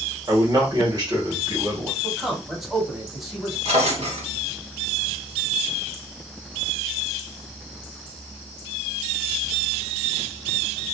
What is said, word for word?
I would not be understood as belittling. Well, come, let's open it and see what's...